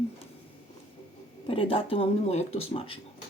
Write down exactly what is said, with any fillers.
Передати вам не можу, як то смачно.